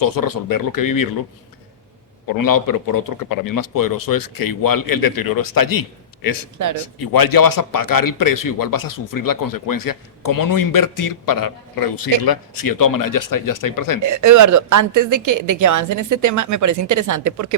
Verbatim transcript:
costoso resolverlo que vivirlo, por un lado, pero por otro, que para mí es más poderoso, es que igual el deterioro está allí. Es, claro. Igual ya vas a pagar el precio, igual vas a sufrir la consecuencia. ¿Cómo no invertir para reducirla eh, si de todas maneras ya está, ya está ahí presente? Eduardo, antes de que, de que avance en este tema, me parece interesante porque